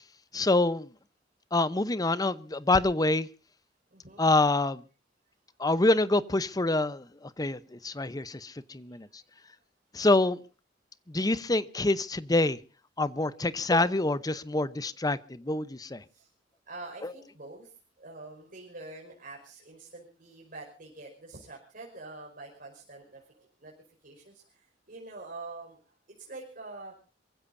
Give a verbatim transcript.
So, uh, moving on. Oh, b- by the way, uh, are we gonna go push for the? Okay, it's right here. It says fifteen minutes. So, do you think kids today are more tech savvy or just more distracted? What would you say? Uh, I think both. Um, they learn apps instantly, but they get distracted uh, by constant notific- notifications. You know, um, it's like uh,